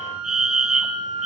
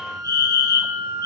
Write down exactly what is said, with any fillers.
(no speech)